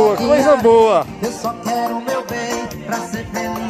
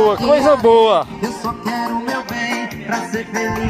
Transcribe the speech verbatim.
Coisa boa. Eu só quero meu bem pra ser feliz.